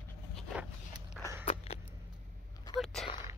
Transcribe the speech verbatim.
Вот.